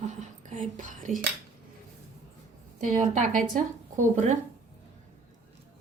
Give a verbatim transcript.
आहा काय भारी. त्याच्यावर टाकायचं खोबरं